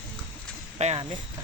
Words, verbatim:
ไปอ่านดิ